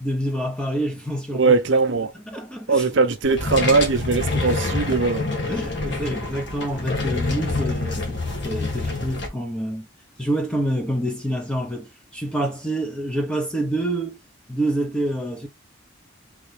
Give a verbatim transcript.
de vivre à Paris, je pense. Sur ouais, clairement. Oh, je vais faire du télétravail et je vais rester dans le sud et voilà. C'est exactement, en fait, le but, c'est comme... Je veux être comme, comme destination, en fait. Je suis parti, j'ai passé deux, deux étés euh,